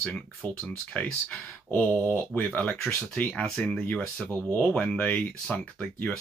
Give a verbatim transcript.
in Fulton's case, or with electricity, as in the U S Civil War when they sunk the U S